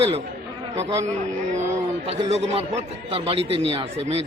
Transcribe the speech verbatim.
এলো তখন তাকে লোক মারফত তার বাড়িতে নিয়ে আসে মেয়ে